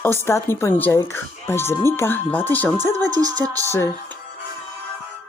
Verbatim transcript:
Ostatni poniedziałek października dwa tysiące dwudziestego trzeciego.